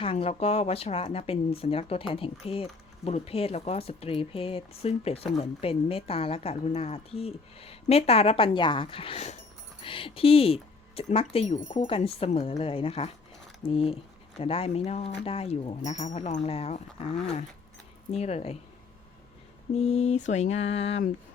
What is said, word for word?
คังแล้วก็วัชระนะเป็นสัญลักษณ์ตัวแทนแห่งเพศบุรุษเพศแล้วก็สตรีเพศซึ่งเปรียบเสมือนเป็นเมตตาและกรุณาที่เมตตาและปัญญาค่ะที่มักจะอยู่คู่กันเสมอเลยนะคะนี่จะได้ไหมน้อได้อยู่นะคะทดลองแล้วอ่านี่เลยนี่สวยงาม